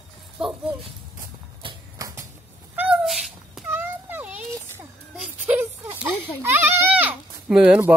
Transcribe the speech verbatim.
Whoa, whoa.เหมือน